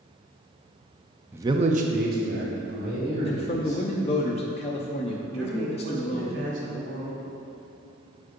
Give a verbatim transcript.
Village Patriarch, And from the pioneers. women voters of California with Aren't they Vista supposed to be the Malone. best in the world?